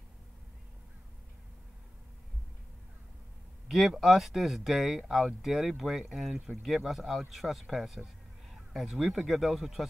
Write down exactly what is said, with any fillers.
Give us this day our daily bread, and forgive us our trespasses, as we forgive those who trespass